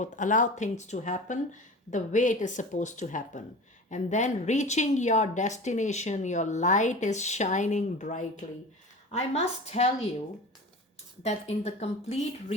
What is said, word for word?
allow things to happen the way it is supposed to happen. And then reaching your destination, your light is shining brightly. I must tell you that in the complete